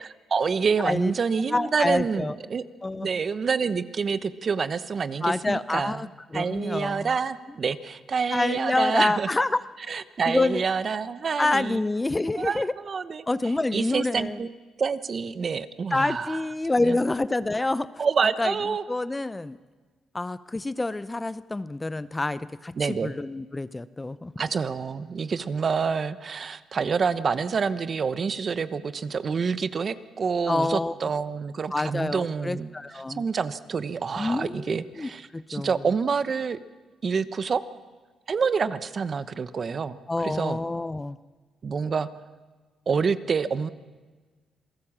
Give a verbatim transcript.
어 이게 완전히 알다가 힘나는 가야죠. 예 어. 네 음나는 느낌의 대표 만화송 맞아요. 아 아니겠습니까? 그럼요. 달려라 네 달려라 달려라. 이거는 달려라 하니 아니. 아이고 네. 어 정말 이 이 세상 노래 끝까지 네. 와 까지 막 진짜 이러면서 하잖아요. 어 그러니까 맞아요. 이거는 아 그 시절을 살아셨던 분들은 다 이렇게 같이 네네. 부르는 노래죠 또. 맞아요. 이게 정말 달려라니 많은 사람들이 어린 시절에 보고 진짜 울기도 했고 어 웃었던 그런 맞아요. 감동 그랬어요. 성장 스토리. 아 이게 음 진짜 그랬죠. 엄마를 잃고서 할머니랑 같이 사나 그럴 거예요. 그래서 어. 뭔가 어릴 때 엄